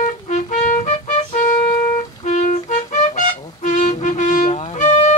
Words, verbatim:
(no speech)